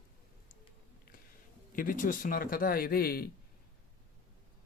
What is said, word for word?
ఇది చూస్తున్నారు కదా, ఇది